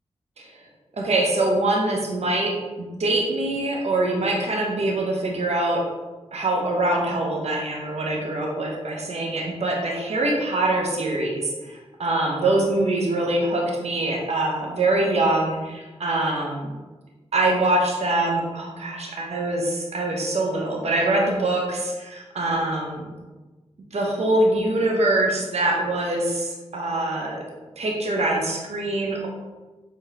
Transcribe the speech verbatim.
Okay, so one, this might date me, or you might kind of be able to figure out how around how old I am or what I grew up with by saying it, but the Harry Potter series, um, those movies really hooked me, uh, very young. Um, I watched them oh gosh, I was I was so little, but I read the books, um, the whole universe that was, uh, pictured on screen